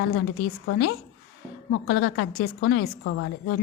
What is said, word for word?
దొండి తీసుకొని ముక్కలుగా కట్ చేసుకొని వేసుకోవాలి.